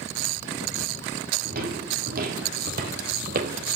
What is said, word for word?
(no speech)